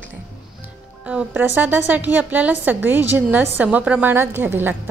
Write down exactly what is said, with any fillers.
प्रसादासाठी आपल्याला सगळी जिन्नस समप्रमाणात घ्यावी लागतात.